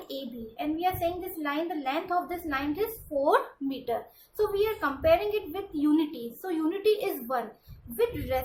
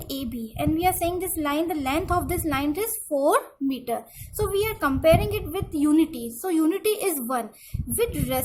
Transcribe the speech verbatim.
A B, and we are saying this line, the length of this line is four meter. So we are comparing it with unity. So unity is one. With